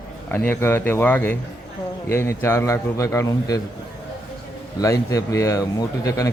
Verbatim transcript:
आणि एक ते वाघ आहे याने चार लाख रुपये काढून ते लाईनचे मोटरचे कनेक्शन